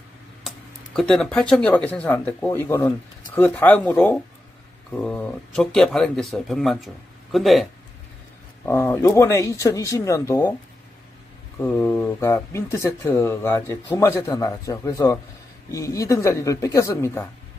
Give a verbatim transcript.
그때는 팔천 개밖에 생산 안 됐고, 이거는 그 다음으로 그 적게 발행됐어요. 백만 주. 근데 어 요번에 이천이십 년도 그가 민트 세트가 이제 구만 세트가 나왔죠. 그래서 이 이 등 자리를 뺏겼습니다.